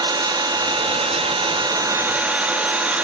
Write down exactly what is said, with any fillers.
(no speech)